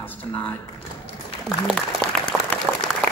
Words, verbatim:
tonight. Mm-hmm.